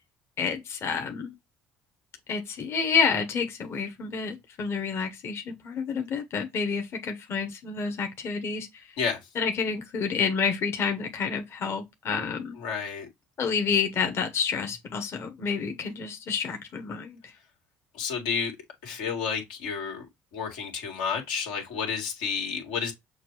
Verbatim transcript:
It's, um it's yeah, yeah, it takes away from it from the relaxation part of it a bit, but maybe if I could find some of those activities Yeah. that I could include in my free time that kind of help, um, Right. alleviate that that stress, but also maybe can just distract my mind. So do you feel like you're working too much? Like what is the what is